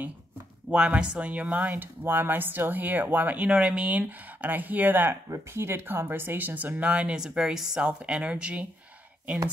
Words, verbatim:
Why am I still in your mind? Why am I still here? Why am I, you know what I mean? And I hear that repeated conversation. So nine is a very self energy. In